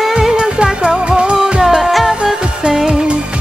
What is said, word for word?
A sacro holder, forever the same.